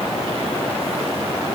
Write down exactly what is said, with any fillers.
(no speech)